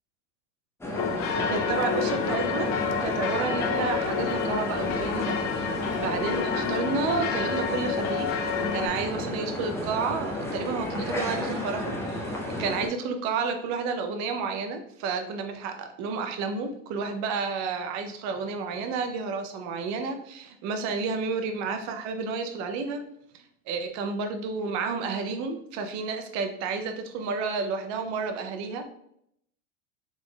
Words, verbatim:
انت بقى باشا بتاعتنا كانت عباره ان احنا حددنا النهارده اولوياتنا، بعدين اخترنا طريقه كل خريج كان عايز مثلا يدخل القاعه، تقريبا هو كان طبعا عايز يدخل فرح، كان عايز يدخل القاعه على كل واحده على اغنيه معينه، فكنا بنحقق لهم احلامهم، كل واحد بقى عايز يدخل على اغنيه معينه ليها رقصه معينه مثلا ليها ميموري معاه فحابب ان هو يدخل عليها. آه، كان برضو معاهم اهاليهم، ففي ناس كانت عايزه تدخل مره لوحدها ومره باهاليها.